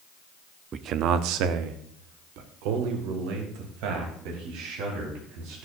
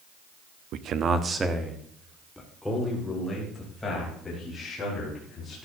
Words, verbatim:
We cannot say, but only relate the fact that he shuddered and